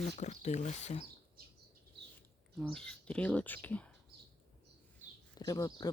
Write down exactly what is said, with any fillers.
накрутилася. Ось стрілочки. Треба